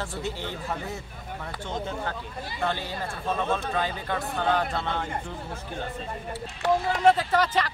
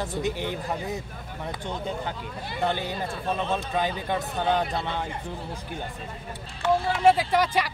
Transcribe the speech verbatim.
যদি এইভাবে মানে চলতে থাকে তাহলে এই ম্যাচের ফলাফল ট্রাইব্রেকার ছাড়া জানা একটু মুশকিল আছে। আমরা দেখতে পাচ্ছি